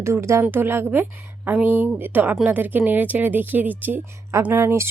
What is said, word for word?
দুর্দান্ত লাগবে। আমি তো আপনাদেরকে নেড়ে চেড়ে দেখিয়ে দিচ্ছি, আপনারা নিশ্চয়ই